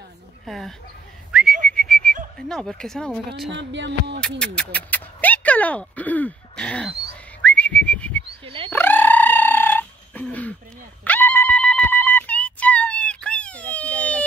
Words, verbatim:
Eh. eh no, perché sennò come facciamo? Non abbiamo finito. Piccolo! Scheletro